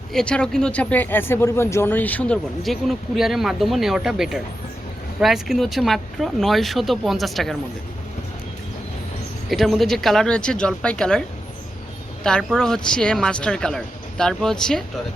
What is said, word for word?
এছাড়াও কিন্তু হচ্ছে আপনি এস এ পরিবহন জননী সুন্দরবন যে কোনো কুরিয়ারের মাধ্যমে নেওয়াটা বেটার। প্রাইস কিন্তু হচ্ছে মাত্র নয়শত পঞ্চাশ টাকার মধ্যে। এটার মধ্যে যে কালার রয়েছে জলপাই কালার, তারপরে হচ্ছে মাস্টার কালার, তারপর হচ্ছে